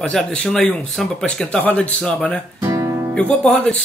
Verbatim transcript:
Rapaziada, deixando aí um samba para esquentar a roda de samba, né? Eu vou pra roda de